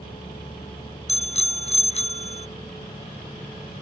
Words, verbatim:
(no speech)